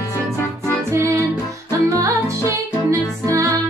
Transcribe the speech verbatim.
ten, I might shake next time.